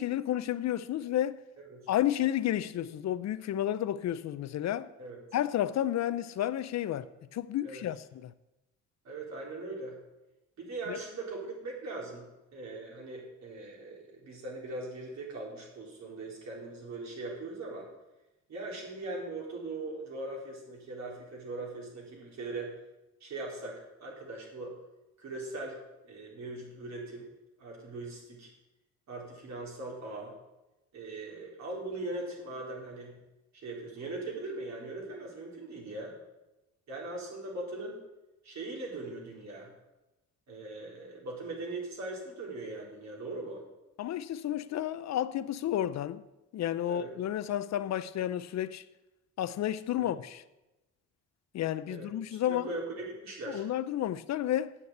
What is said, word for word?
şeyleri konuşabiliyorsunuz ve Evet. aynı şeyleri geliştiriyorsunuz. O büyük firmalara da bakıyorsunuz mesela. Evet. Her taraftan mühendis var ve şey var. E, çok büyük bir şey Evet. aslında. Evet, aynen öyle. Bir de yani şunu da kabul etmek lazım. Ee, hani e, biz hani biraz geride kalmış pozisyondayız. Kendimizi böyle şey yapıyoruz ama ya şimdi yani Orta Doğu coğrafyasındaki ya da Afrika coğrafyasındaki ülkelere şey yapsak, arkadaş bu küresel e, mevcut üretim, artı lojistik, artı finansal ağ, e, al bunu yönet madem hani şey yapıyorsun. Yönetebilir mi yani? Yönetemez, mümkün değil ya. Yani aslında Batı'nın şeyiyle dönüyor dünya. Ee, Batı medeniyeti sayesinde dönüyor yani dünya. Doğru mu? Ama işte sonuçta altyapısı oradan. Yani o Evet. Rönesans'tan başlayan o süreç aslında hiç durmamış. Yani biz Evet. durmuşuz Sürü ama koya koya gitmişler. onlar durmamışlar ve